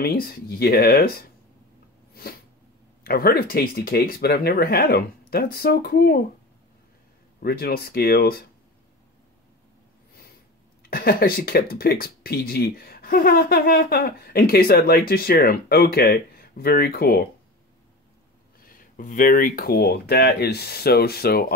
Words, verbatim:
Yes. I've heard of Tasty Cakes, but I've never had them. That's so cool. Original scales. She kept the pics P G. In case I'd like to share them. Okay. Very cool. Very cool. That is so, so awesome.